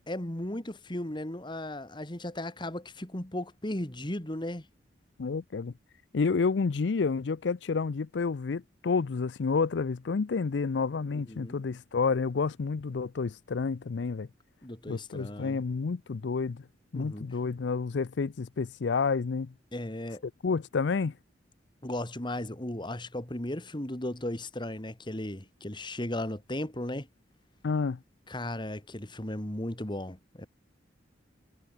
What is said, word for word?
É muito filme, né? No- A, a gente até acaba que fica um pouco perdido, né? Eu quero. Eu, eu um dia, um dia eu quero tirar um dia para eu ver todos, assim, outra vez, para eu entender novamente, né, Uhum. toda a história. Eu gosto muito do Doutor Estranho também, velho. Doutor Doutor Estranho é Estranho. muito doido, muito Uhum. doido, né? Os efeitos especiais, né? É, Você curte também? gosto demais. O, acho que é o primeiro filme do Doutor Estranho, né? Que ele, que ele chega lá no templo, né? Ah, Cara, aquele filme é muito bom.